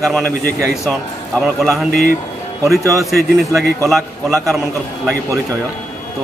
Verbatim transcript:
कलाकार माने विजय के आईसन आम कलाहांडी परिचय से जिनिस लगी कला कलाकार मान लगी परिचय।